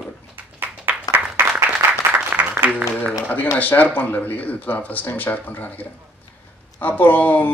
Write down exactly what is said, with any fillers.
இது அதிகம் நான் ஷேர் பண்ணல வெளியே, இது ஃபஸ்ட் டைம் ஷேர் பண்ணுறேன்னு நினைக்கிறேன். அப்புறம்